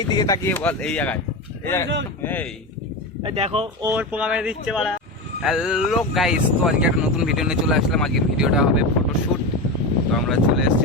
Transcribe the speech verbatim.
দিকে তাকিয়ে বল এই জায়গায় এই দেখো ওর পোকা মেরে দিচ্ছে বলা। হ্যালো গাইস, তো আজকে একটা নতুন ভিডিও নিয়ে চলে আসলাম। আজকের ভিডিওটা হবে ফটোশুট। তো আমরা চলে এসেছি